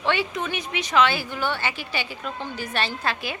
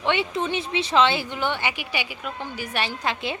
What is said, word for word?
ওই একটু উনিশ বিশ হয়, এগুলো এক একটা এক এক রকম ডিজাইন থাকে।